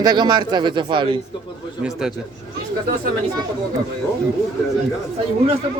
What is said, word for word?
piątego marca wycofali. Niestety. Składała sama nisko podłogowe.